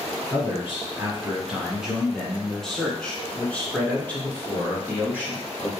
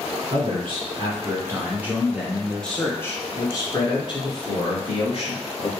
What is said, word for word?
Others, after a time, joined them in their search, which spread out to the floor of the ocean.